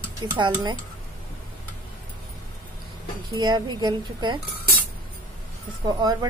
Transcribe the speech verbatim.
इस हाल में घिया भी गल चुका है, इसको और